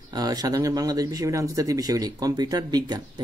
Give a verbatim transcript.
সাধারণ বাংলাদেশ বিষয়গুলি, আন্তর্জাতিক বিষয়গুলি, কম্পিউটার বিজ্ঞান।